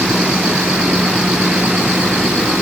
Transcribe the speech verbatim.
(no speech)